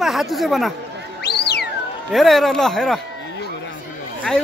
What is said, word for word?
हातु चाहिँ बना हेर हेर ल हेर